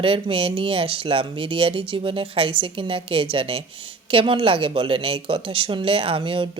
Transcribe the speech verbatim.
ঘরের মেয়ে নিয়ে আসলাম, বিরিয়ানি জীবনে খাইছে কিনা কে জানে। কেমন লাগে বলেন? এই কথা শুনলে আমিও